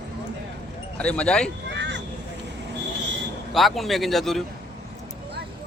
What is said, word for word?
અરે મજા આવી? તો આ કોણ મેકીને જતું રહ્યું?